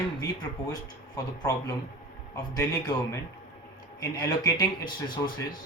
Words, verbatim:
we proposed for the problem of Delhi government in allocating its resources